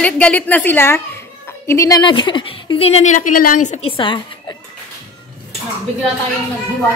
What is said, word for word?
Galit-galit na sila. Hindi na nag hindi na nila kilala ang isa't isa. Bigla tayong naghiwa.